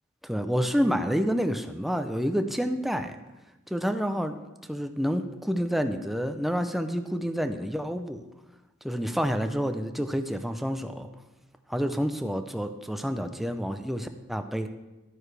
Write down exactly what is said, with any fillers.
对，我是买了一个那个什么，有一个肩带，就是它正好就是能固定在你的，能让相机固定在你的腰部，就是你放下来之后，你就可以解放双手，然后就从左左左上角肩往右下背，